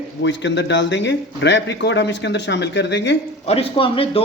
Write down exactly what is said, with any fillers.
वो इसके अंदर डाल देंगे। ड्राई एप्रिकॉट हम इसके अंदर शामिल कर देंगे और इसको हमने दो